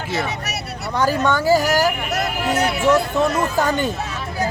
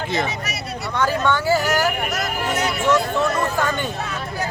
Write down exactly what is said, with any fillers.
हमारी मांगे हैं कि जो सोनू सहनी